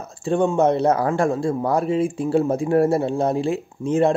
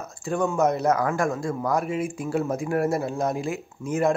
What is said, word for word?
திருவம்பாவையில் ஆண்டாள் வந்து மார்கழி திங்கள் மதி நிறைந்த நல்லாளிலே நீராட